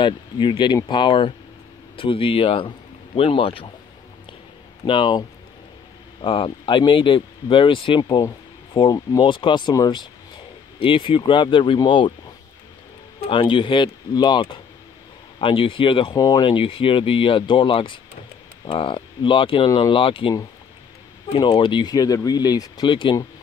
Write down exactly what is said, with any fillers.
that you're getting power to the uh, wind module. Now, uh, I made it very simple for most customers. If you grab the remote and you hit lock and you hear the horn and you hear the uh, door locks uh, locking and unlocking, you know, or you hear the relays clicking,